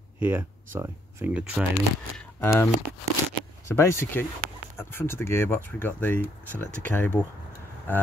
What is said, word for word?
here. Sorry, finger trailing. Um, so basically, at the front of the gearbox, we've got the selector cable.